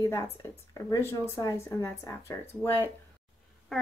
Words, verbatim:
That's its original size, and that's after it's wet.